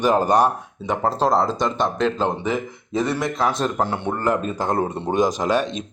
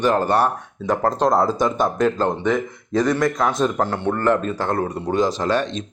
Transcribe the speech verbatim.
அதனால தான் இந்த படத்தோட அடுத்தடுத்த அப்டேட்டில் வந்து எதுவுமே கான்சன்ட்ரேட் பண்ண முடியல அப்படிங்கிற தகவல் வருது முருகாசால.